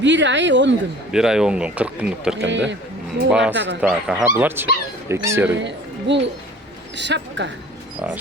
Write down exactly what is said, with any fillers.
Bir ay on gün. Bir ay on gün, kırk günlük derken Bas, tak, aha bularçı? İkisi yarı. Bu şapka.